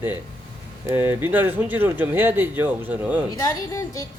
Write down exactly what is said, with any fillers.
네. 에, 미나리 손질을 좀 해야 되죠, 우선은. 미나리는 이제